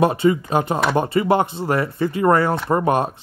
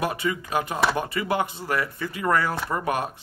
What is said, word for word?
Bought two, I bought two boxes of that, fifty rounds per box.